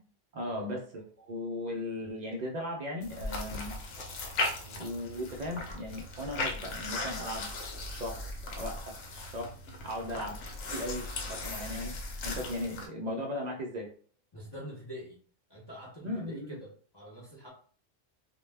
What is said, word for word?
آه، بس وال يعني ابتديت ألعب يعني آمم وأنت فاهم، يعني وأنا هناك بقى يعني مثلًا ألعب شهر، أوقّف شهر، أقعد ألعب كتير أوي فترة معيّنة يعني. أنت يعني الموضوع بدأ معاك إزاي؟ بس ده من ابتدائي، يعني أنت قعدت من إمم، ابتدائي إمم. كده على نفس الحال؟